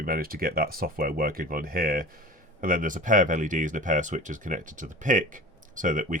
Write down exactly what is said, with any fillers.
We managed to get that software working on here. And then there's a pair of L E Ds and a pair of switches connected to the P I C so that we